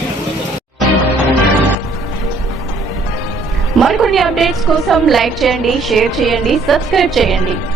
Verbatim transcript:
మరికొన్ని అప్డేట్స్ కోసం లైక్ చేయండి, షేర్ చేయండి, సబ్స్క్రైబ్ చేయండి.